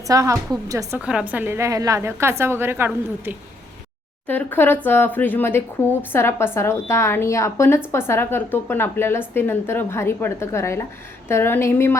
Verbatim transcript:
हा खूप जास्त खराब झालेला आहे, लाद्या काचा वगैरे काढून धुते. तर खरंच फ्रीजमध्ये खूप सारा पसारा होता आणि आपणच पसारा करतो पण आपल्यालाच ते नंतर भारी पडतं करायला. तर नेहमी